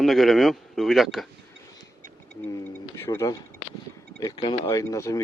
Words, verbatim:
Onu da göremiyorum. Dur bir dakika. Hmm, şuradan ekranı aydınlatayım.